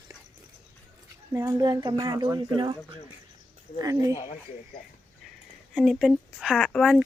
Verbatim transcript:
แม่น้องเดือนก็มาดูพี่น้องอันนี้อันนี้เป็นพระวัน